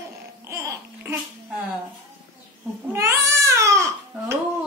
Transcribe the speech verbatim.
हाँ।